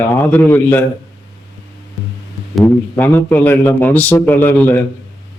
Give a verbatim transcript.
ஆதரவு இல்லை, பணப்பலம் இல்லை, மனுஷ பலம் இல்லை,